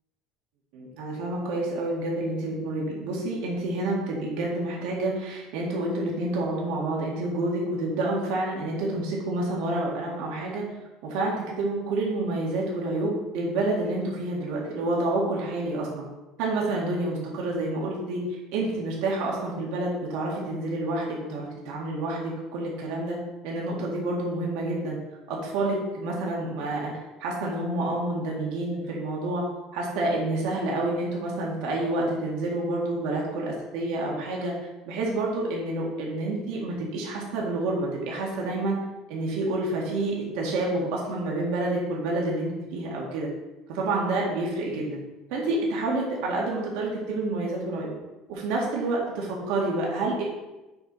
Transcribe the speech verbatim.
إمم، أنا فاهمة كويس أوي بجد اللي أنتِ بتمُرّي بيه. بُصّي، أنتِ هنا بتبقي بجد محتاجة إن أنتم أنتم الاتنين تقعدوا مع بعض أنتِ وجوزِك، وتبدأوا فعلًا إن أنتم تمسكوا مثلًا ورقة وقلم أو حاجة، وفعلًا تكتبوا كل المميزات والعيوب للبلد اللي أنتم فيها دلوقتي، لوضعكم الحالي أصلًا. هل مثلًا الدنيا مستقرة زي ما قُلتِ، أنتِ مرتاحة أصلًا في البلد، بتعرفي تنزلي لوحدِك، بتعرفي تتعاملي لوحدِك، كل الكلام ده؟ لأن النقطة دي برضه مهمة جدًا. أطفالِك مثلًا آآ، حاسة إن هُم آه مندمجين في الموضوع، حاسة إن سهل أوي إن أنتم مثلًا في أي وقت تنزلوا برضه بلدكم الأساسية أو حاجة، بحيث برضه إن لو إن أنتِ ما تبقيش حاسة بالغُربة، تبقي حاسة دايمًا إن في أُلفة، في تشابه أصلًا ما بين بلدِك والبلد اللي أنتِ فيها أو كده، فطبعًا ده بيفرق جدًا. فأنتِ تحاولي ت على قد ما تقدري تكتبي المميزات والعيوب، وفي نفس الوقت تفكّري بقى هل